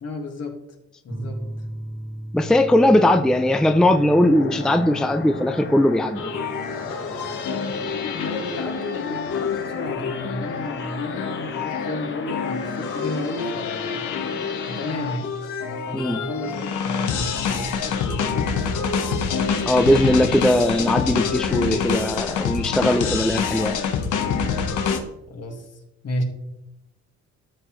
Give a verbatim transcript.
اه بالظبط بالظبط. بس هي كلها بتعدي يعني، احنا بنقعد نقول مش هتعدي مش هتعدي، وفي الاخر كله بيعدي. هي بتعدي وبتعدي بسرعة كده، فاهم يعني. انت زي ما بقول لك المفروض تجيبها قوي ف... فتمام. مم. هنخلص بقى بإذن الله. اه باذن الله كده نعدي بالجيش وكده ونشتغل وتبقى لها حلوه. خلاص ماشي.